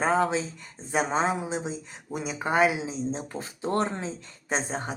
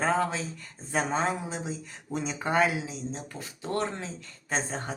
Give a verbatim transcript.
яскравий, заманливий, унікальний, неповторний та загадковий.